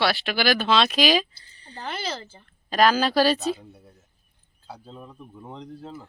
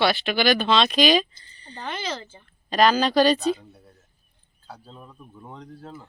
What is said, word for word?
কষ্ট করে ধোঁয়া খেয়ে রান্না করেছি।